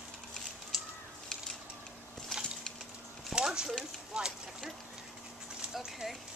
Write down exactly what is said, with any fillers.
Archers, lie detector. Okay.